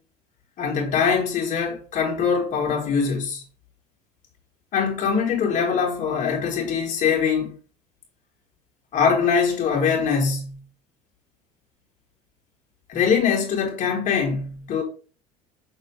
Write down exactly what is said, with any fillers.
and the times is a control power of users and community to level of uh, electricity saving organized to awareness readiness to that campaign to